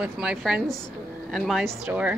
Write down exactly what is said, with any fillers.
with my friends and my store.